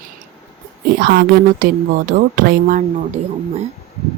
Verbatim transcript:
ಹಾಗೇನೂ ತಿನ್ಬೋದು. ಟ್ರೈ ಮಾಡಿ ನೋಡಿ ಒಮ್ಮೆ.